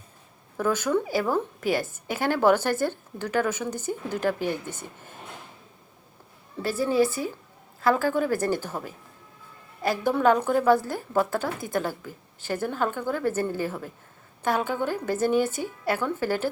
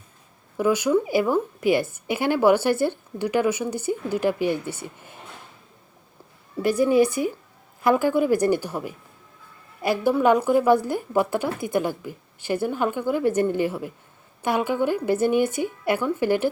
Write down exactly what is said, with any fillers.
রসুন এবং পেঁয়াজ। এখানে বড় সাইজের দুটা রসুন দিছি, দুটা পেঁয়াজ দিছি, ভেজে নিয়েছি। হালকা করে ভেজে নিতে হবে, একদম লাল করে ভাজলে ভর্তাটা তিতা লাগবে, সেজন্য হালকা করে ভেজে নিলেই হবে। তা হালকা করে ভেজে নিয়েছি, এখন প্লেটে